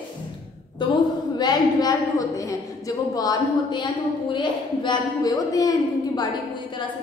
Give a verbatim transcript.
तो वो well developed होते हैं। जब वो बॉर्न होते हैं तो वो पूरे डेवलप हुए होते हैं, उनकी बॉडी पूरी तरह से